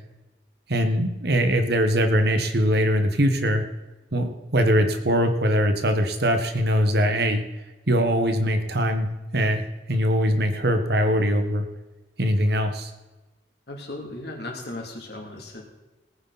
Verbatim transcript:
And if there's ever an issue later in the future, whether it's work, whether it's other stuff, she knows that, hey, you'll always make time and, and you'll always make her a priority over anything else. Absolutely, yeah, and that's the message I want to send.